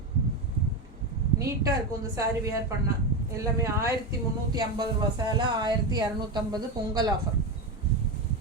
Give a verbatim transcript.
நீட்டாக இருக்கும் இந்த சாரீ வேர் பண்ணால். எல்லாமே ஆயிரத்தி முந்நூற்றி ஐம்பது ரூபா சேலை, ஆயிரத்தி இரநூத்தம்பது பொங்கல் ஆஃபர்.